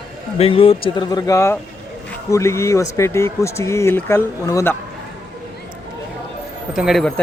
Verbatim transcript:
ಬೆಂಗಳೂರು, ಚಿತ್ರದುರ್ಗ, ಕೂಡ್ಲಿಗಿ, ಹೊಸಪೇಟೆ, ಕುಷ್ಟಗಿ, ಇಲ್ಕಲ್, ಹುನಗುಂದ ಮತ್ತೊಂದು ಗಾಡಿ ಬರ್ತಾ